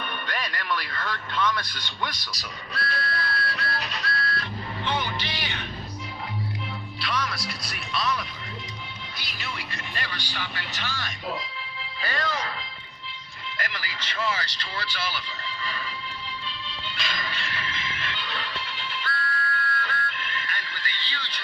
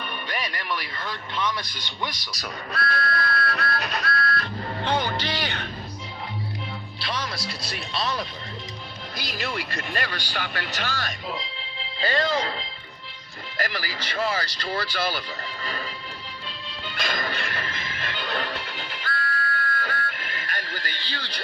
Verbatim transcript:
Then Emily heard Thomas's whistle. Oh, dear. Thomas could see Oliver. He knew he could never stop in time. Help! Emily charged towards Oliver. And with a huge